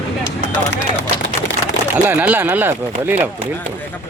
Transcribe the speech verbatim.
நல்லா நல்லா நல்லா இப்போ வெளியில் வெளியில்